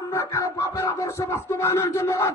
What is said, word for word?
আমরা কারো বাপের আদর্শ বাস্তবায়নের জন্য